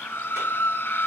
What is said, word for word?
(no speech)